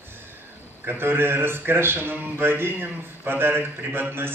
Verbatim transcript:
которые раскрашенным богиням в подарок преподносят